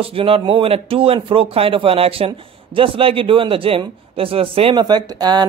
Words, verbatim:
Do not move in a to and fro kind of an action, just like you do in the gym. This is the same effect, and